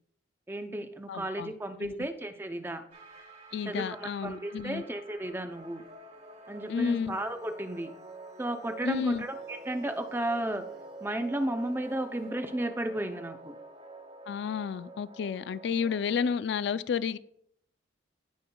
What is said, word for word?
ఏంటి నువ్వు అబ్బా! కాలేజికి పంపిస్తే హ్మ్. చేసేదిదా? ఇదా? చదువుకోమని అవును. పంపిస్తే హ్మ్. చేసేదిదా నువ్వు? అని చెప్పేసేసి హ్మ్. బాగా కొట్టింది. సో, ఆ కొట్టడం హ్మ్. కొట్టడం ఏంటంటే ఒక మైండ్‌లో మా అమ్మ మీద ఒక ఇంప్రెషన్ ఏర్పడిపోయింది నాకు. ఆ! ఓకే. అంటే ఈవిడ విలను నా లవ్ స్టోరీ